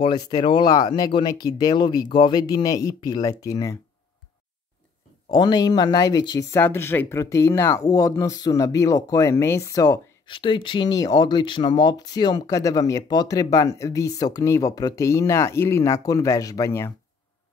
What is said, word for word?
kolesterola nego neki delovi govedine i piletine. Ona ima najveći sadržaj proteina u odnosu na bilo koje meso, što je čini odličnom opcijom kada vam je potreban visok nivo proteina ili nakon vežbanja.